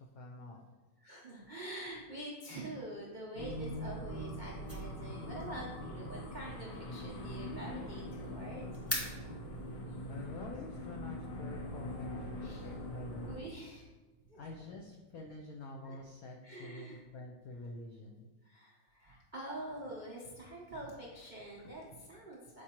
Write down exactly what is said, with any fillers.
Soprano. Me too. The way this always agonizing. I love you. What kind of fiction do you gravitate towards? I really pronounced very We. I just finished a novel set during French Revolution. Oh, historical fiction. That sounds